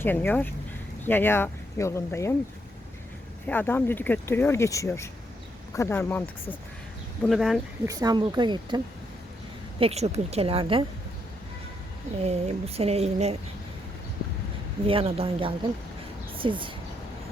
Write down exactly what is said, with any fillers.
yanıyor. Yaya yolundayım. Ve adam düdük öttürüyor, geçiyor. Bu kadar mantıksız. Bunu ben Lüksemburg'a gittim. Pek çok ülkelerde. Ee, bu sene yine Viyana'dan geldim. Siz